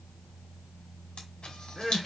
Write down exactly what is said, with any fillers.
(no speech)